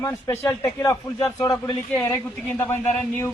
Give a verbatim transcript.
Special ಟೆಕಿಲಾ full jar soda ಕುಡಿಲಿಕ್ಕೆ ಎರೆ ಗುತ್ತಿಗೆಯಿಂದ ಬಂದಿದ್ದಾರೆ. ನೀವು